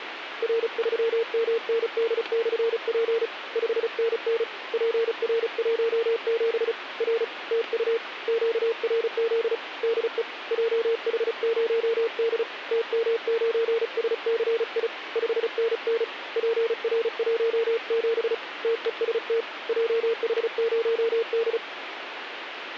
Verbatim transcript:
(no speech)